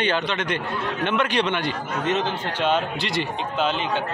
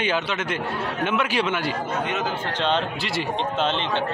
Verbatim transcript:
यार थोड़े थे नंबर की है बना जी जीरो तीन सौ चार जी जी इकतालीस